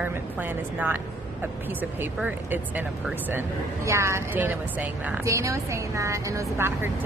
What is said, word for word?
environment plan is not a piece of paper, it's in a person. Yeah. Dana was saying that. Dana was saying that, and it was about her